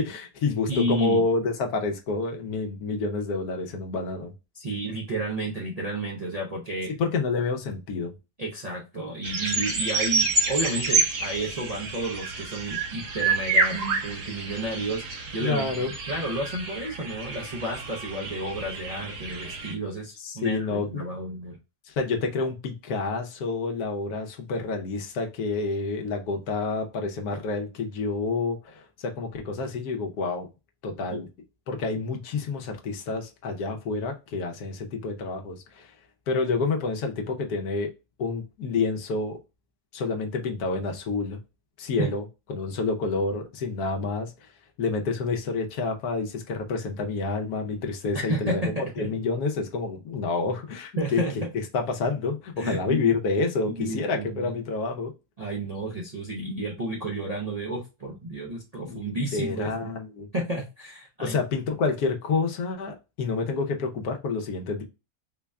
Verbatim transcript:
y busco Y cómo desaparezco mil millones de dólares en un banano. sí, literalmente, literalmente, o sea, Sí, porque porque no le veo sentido. exacto, y, y, y hay, obviamente, a eso van todos los que son hiper mega multimillonarios, y obviamente, Claro. claro, lo hacen por eso, ¿no? Las subastas igual de obras de arte, de vestidos, es Sí, netamente no. lavado de dinero. O sea, yo te creo un Picasso, la obra súper realista que la gota parece más real que yo. O sea, como que cosas así, yo digo, wow, total. Porque hay muchísimos artistas allá afuera que hacen ese tipo de trabajos. Pero luego me pones al tipo que tiene un lienzo solamente pintado en azul, cielo, con un solo color, sin nada más. Le metes una historia chafa, dices que representa mi alma, mi tristeza y te lo vendo por diez millones. Es como, no, ¿qué, qué, qué está pasando? Ojalá vivir de eso, quisiera que fuera Literal. mi trabajo. Ay, no, Jesús, y, y el público llorando de, uff, por Dios, es profundísimo eso. Literal. O Ay, sea, pinto cualquier cosa y no me tengo que preocupar por los siguientes días.